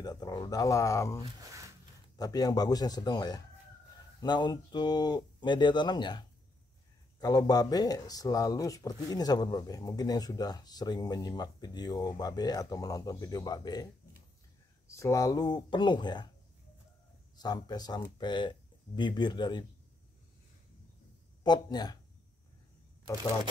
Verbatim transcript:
tidak terlalu dalam, tapi yang bagus yang sedang lah ya. Nah untuk media tanamnya, kalau Babe selalu seperti ini sahabat Babe. Mungkin yang sudah sering menyimak video Babe atau menonton video Babe, selalu penuh ya, sampai-sampai bibir dari potnya rata-rata